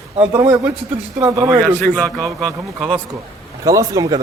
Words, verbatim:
Antrenman yapalım, çıtır çıtır antrenman yapıyoruz. Ama gerçek lakabı kankamın Kalasko. Kalasko mu kadar?